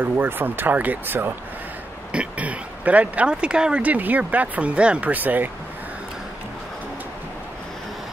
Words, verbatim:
word from Target, so but I, I don't think I ever did hear back from them per se.